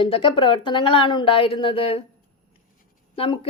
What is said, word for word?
എന്തൊക്കെ പ്രവർത്തനങ്ങളാണ് ഉണ്ടായിരുന്നത്? നമുക്ക്